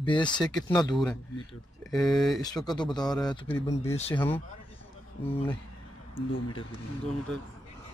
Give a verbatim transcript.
Base से कितना दूर है। इस वक्त तो बता रहा है तकरीबन बेस से हम नहीं दो मीटर दो मीटर